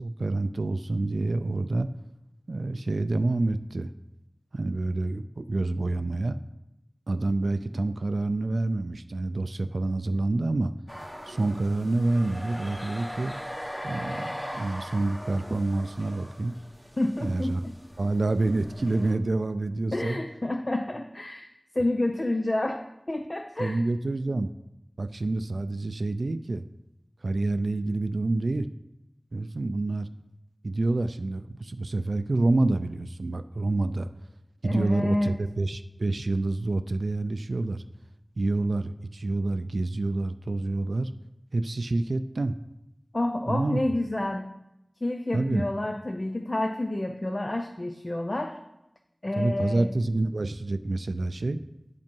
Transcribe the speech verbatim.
o garanti olsun diye orada e, şeye devam etti. Hani böyle göz boyamaya. Adam belki tam kararını vermemişti. Hani dosya falan hazırlandı ama son kararını vermedi. Belki dedi ki yani son bir performansına bakayım. Eğer hala beni etkilemeye devam ediyorsa seni götüreceğim. Seni götüreceğim. Bak şimdi sadece şey değil ki, kariyerle ilgili bir durum değil. Biliyorsun bunlar gidiyorlar şimdi bu, bu seferki Roma'da biliyorsun. Bak Roma'da gidiyorlar, evet. Otelde beş, beş yıldızlı otele yerleşiyorlar. Yiyorlar, içiyorlar, geziyorlar, tozuyorlar. Hepsi şirketten. Oh oh Ama, ne güzel. Keyif yapıyorlar tabii, tabii ki. Tatil de yapıyorlar, aşk yaşıyorlar. Tabii ee, pazartesi günü başlayacak mesela şey.